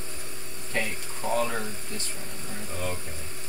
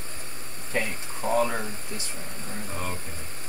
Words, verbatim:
Okay, crawler this round, right? Oh, okay.